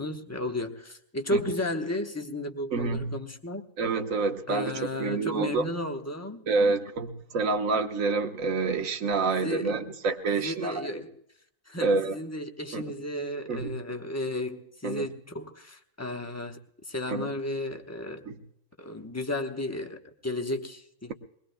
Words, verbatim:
Ve oluyor. E, Hı çok hı. güzeldi sizinle bu Hı hı. konuları konuşmak. Evet, evet. Ben de çok Eee, memnun çok oldum. memnun oldum. Eee, çok selamlar dilerim, eee, eşine, Size ailene, müstakbel size eşine, de ailene. ya Eee sizin de Hı hı. eşinize, Hı hı. eee, eee, Hı hı. size çok, eee, Hı hı. selamlar ve, eee, güzel bir gelecek dil